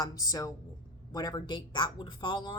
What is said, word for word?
Um, so whatever date that would fall on.